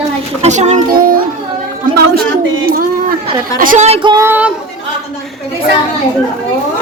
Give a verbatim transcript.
Assalamualaikum. Ang bawas ko. Assalamualaikum.